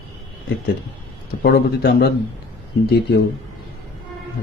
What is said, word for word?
ইত্যাদি। তো পরবর্তীতে আমরা দ্বিতীয়